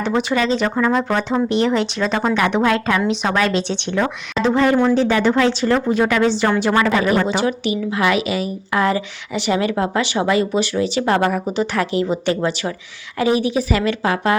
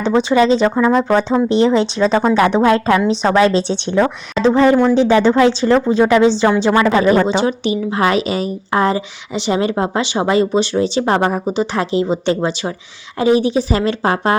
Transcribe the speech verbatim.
সাত বছর আগে যখন আমার প্রথম বিয়ে হয়েছিল তখন দাদু ভাই ঠাম্মি সবাই বেঁচে ছিল। দাদু ভাইয়ের মন্দির দাদু ভাই ছিল, পুজোটা বেশ জমজমাট ভাবে হতো। বছর তিন ভাই আর শ্যামের পাপা সবাই উপোস রয়েছে, বাবা কাকু তো থাকেই প্রত্যেক বছর। আর এইদিকে শ্যামের পাপা